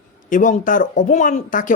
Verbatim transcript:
এবং তার অপমান তাকে